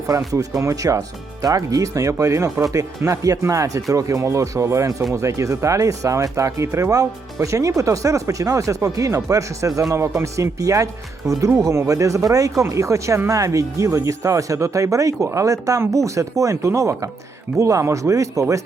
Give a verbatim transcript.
французькому часу. Так, дійсно, його поєдинок проти на п'ятнадцять років молодшого Лоренцо Музеті з Італії саме так і тривав. Хоча нібито все розпочиналося спокійно. Перший сет за Новаком сім п'ять, в другому веде з брейком, і хоча навіть діло дісталося до тайбрейку, але там був сетпоінт у Новака. Була можливість повести